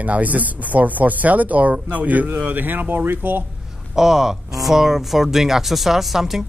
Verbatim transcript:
Now, is mm-hmm. this for for sell it or no? You, uh, the handlebar recoil. Oh, um, for for doing accessories something.